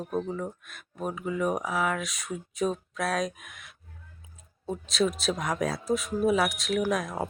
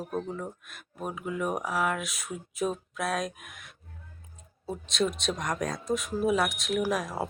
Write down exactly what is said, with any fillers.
নৌকোগুলো বোটগুলো, আর সূর্য প্রায় উঠছে উঠছে ভাব, এত সুন্দর লাগছিল না।